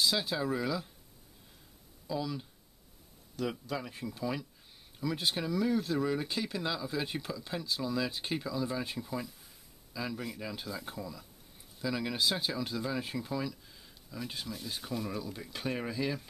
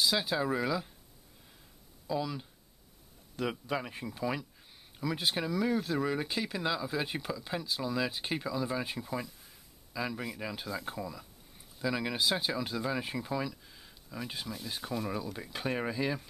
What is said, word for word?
set our ruler on the vanishing point, and we're just going to move the ruler, keeping that. I've actually put a pencil on there to keep it on the vanishing point and bring it down to that corner. Then I'm going to set it onto the vanishing point, and just make this corner a little bit clearer here.